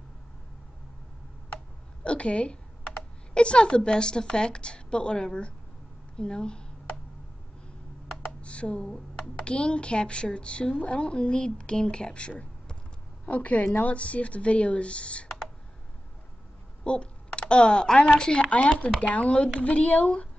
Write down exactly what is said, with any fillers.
Okay. It's not the best effect, but whatever. You know. So, game capture two. I don't need game capture. Okay, now let's see if the video is... Well, uh, I'm actually... Ha I have to download the video.